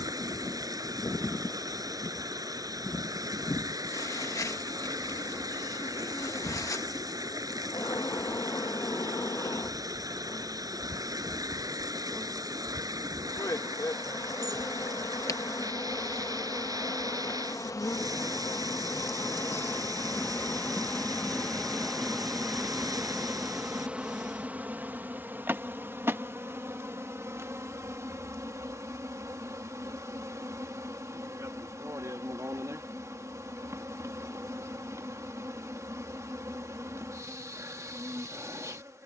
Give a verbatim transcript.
(no speech)